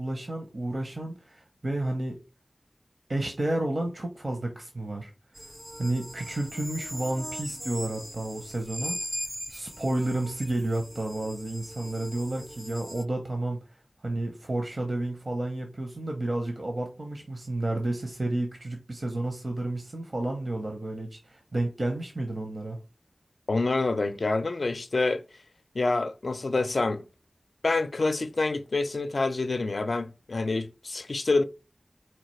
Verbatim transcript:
ulaşan, uğraşan ve hani eşdeğer olan çok fazla kısmı var. Hani küçültülmüş One Piece diyorlar hatta o sezona. Spoilerımsı geliyor hatta bazı insanlara, diyorlar ki ya o da tamam hani foreshadowing falan yapıyorsun da birazcık abartmamış mısın? Neredeyse seriyi küçücük bir sezona sığdırmışsın falan diyorlar, böyle hiç denk gelmiş miydin onlara? Onlara da denk geldim de işte, ya nasıl desem, ben klasikten gitmesini tercih ederim ya. Ben yani sıkıştırın